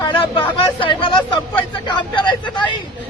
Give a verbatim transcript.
बाबासाहेबाला संपवायचं काम करायचं नाही.